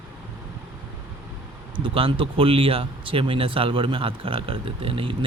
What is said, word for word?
दुकान तो खोल लिया, छः महीने साल भर में हाथ खड़ा कर देते हैं, नहीं